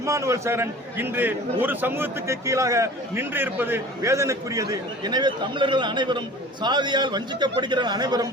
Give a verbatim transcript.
Emmanuel Sekaran இன்று ஒரு சமூகத்துக்கு கீழாக நின்று இருப்பது வேதனைக்குரியது. எனவே தமிழர்கள் அனைவரும், சாதியால் வஞ்சிக்கப்படுகிற அனைவரும்